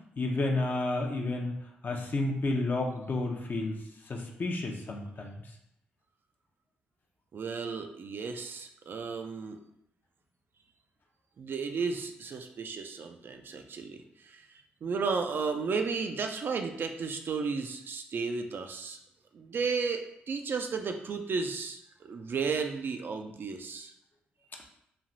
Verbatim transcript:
Even a, even a simple locked door feels suspicious sometimes. Well, yes, um, th- it is suspicious sometimes, actually. You know, uh, maybe that's why detective stories stay with us. They teach us that the truth is rarely obvious.